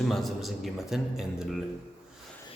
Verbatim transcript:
manzumizning qiymatini endi